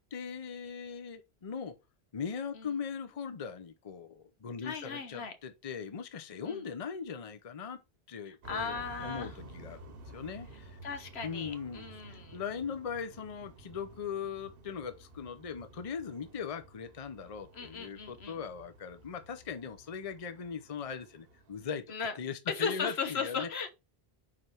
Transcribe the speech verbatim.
手の迷うん。惑メールフォルダーにこう分類はいされちゃっはいはい。てて、もしかして読んでうん。ないんじゃないかなってこう思うああ。時があるんですよね。確かうに。うん。ん。LINE の場合、その既読っていうのがつくので、ま、とりあえず見てはくれたんだろうとうんうんいうことうんうん。は分かる。ま、確かにでもそれが逆にそのあれですよね、うざいとかっなていう人え、そうそうもいますそうそうそう。よね。